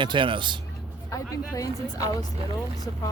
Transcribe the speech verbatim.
antennas? I've been playing since I was little, so probably